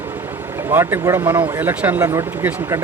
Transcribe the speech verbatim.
వాటికి కూడా మనం ఎలక్షన్ల నోటిఫికేషన్ కంటే